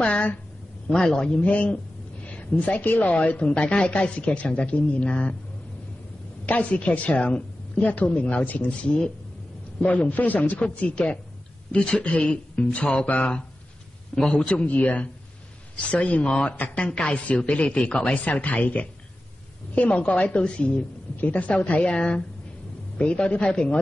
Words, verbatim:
嘛，我係羅艷卿，唔使幾耐同大家喺街市劇場就見面啦。街市劇場呢一套名流情史，內容非常之曲折嘅。呢出戲唔錯噶，我好中意啊，所以我特登介紹俾你哋各位收睇嘅。希望各位到時記得收睇啊，俾多啲批評我。